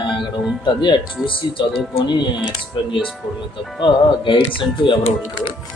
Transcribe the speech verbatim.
అక్కడ ఉంటుంది, అది చూసి చదువుకొని ఎక్స్ప్లెయిన్ చేసుకోవడమే తప్ప గైడ్స్ అంటూ ఎవరు ఉండరు.